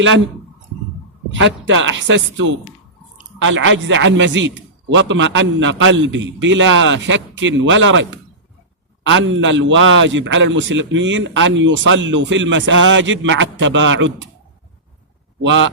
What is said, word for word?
حتى أحسست العجز عن مزيد، واطمأن قلبي بلا شك ولا ريب أن الواجب على المسلمين أن يصلوا في المساجد مع التباعد، و